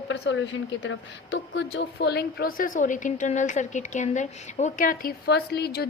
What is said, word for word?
ऊपर सॉल्यूशन की तरफ। तो कुछ जो फॉलोइंग प्रोसेस हो रही थी इंटरनल सर्किट के अंदर वो क्या थी, फर्स्टली जो